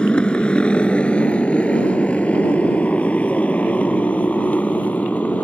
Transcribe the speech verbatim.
(no speech)